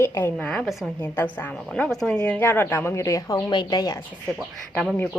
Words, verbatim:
အိမ်မှာပစွန်ချင်းတောက်စားမှာပေါ့နော်ပစွန်ချင်းကြတော့ဒါမှမျိုးတွေ homemade လက်ရစစ်စစ်ပေါ့ဒါမှမျိုး